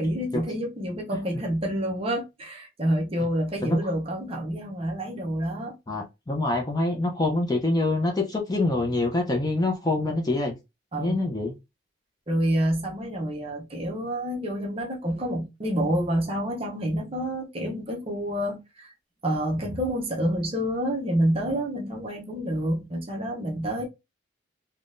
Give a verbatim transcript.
Nghĩ đến chị Thấy giúp nhiều cái con kỳ thành tinh luôn á. Trời ơi, chưa là phải Thì giữ đúng đồ cẩn thận chứ hông là nó lấy đồ đó. Ờ, đúng rồi, em cũng thấy nó khôn lắm chị, kiểu như, nó tiếp xúc với người nhiều cái tự nhiên nó khôn lên đó chị ơi, em thấy Ờ. nó vậy. Rồi, ờ, xong cái rồi, ờ, kiểu á, vô trong đó nó cũng có một đi bộ vào sau ở trong thì nó có, kiểu, một cái khu, ơ, ờ, căn cứ quân sự hồi xưa á, thì mình tới đó mình tham quan cũng được, rồi sau đó mình tới